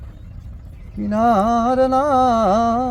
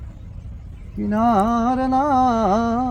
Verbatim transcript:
কিনার না